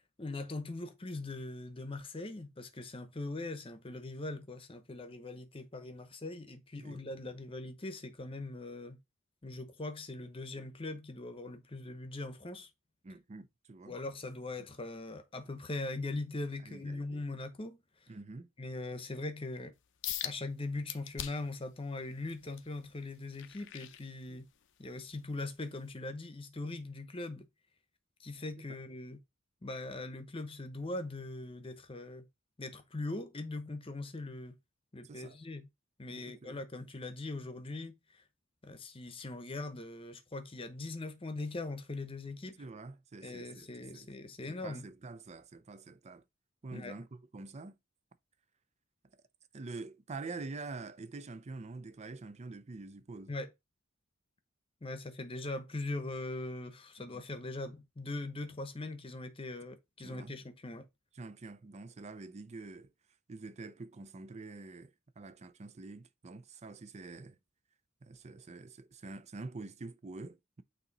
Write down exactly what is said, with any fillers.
On attend toujours plus de, de Marseille, parce que c'est un peu, ouais, c'est un peu le rival, quoi. C'est un peu la rivalité Paris-Marseille. Et puis Oui. au-delà de la rivalité, c'est quand même, euh, je crois que c'est le deuxième club qui doit avoir le plus de budget en France. Mhm. Tu vois, Ou alors ça doit être euh, à peu près à égalité à avec euh, Lyon, égalité. Monaco. Mhm. Mais euh, c'est vrai que à chaque début de championnat, on s'attend à une lutte un peu entre les deux équipes. Et puis il y a aussi tout l'aspect, comme tu l'as dit, historique du club qui fait que bah, le club se doit de d'être euh, d'être plus haut et de concurrencer le, le C'est ça, P S G. Mais voilà, exactement. comme tu l'as dit, aujourd'hui, euh, si, si on regarde, euh, je crois qu'il y a dix-neuf points d'écart entre les deux équipes. Tu vois, c'est c'est- Et c'est- c'est c'est- c'est- c'est c'est pas énorme. acceptable, ça, c'est pas acceptable. Pour un grand Ouais. club comme ça, le Paris a déjà été champion, non? Déclaré champion depuis, je suppose. Ouais. Ouais, ça fait déjà plusieurs. Euh, ça doit faire déjà deux, deux, trois semaines qu'ils ont été, euh, Tu qu'ils ont vois, été champions. Ouais. champion. Donc, cela veut dire que ils étaient plus concentrés à la Champions League. Donc, ça aussi, c'est c'est c'est- c'est- c'est un, c'est un positif pour eux.